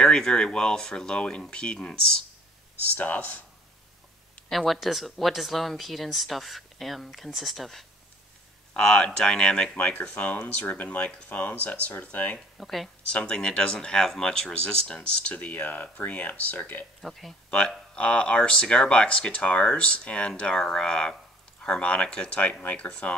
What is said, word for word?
very, very well for low impedance stuff. And what does what does low impedance stuff um, consist of? Uh, dynamic microphones, ribbon microphones, that sort of thing. Okay. Something that doesn't have much resistance to the uh, preamp circuit. Okay. But uh, our cigar box guitars and our uh, harmonica type microphones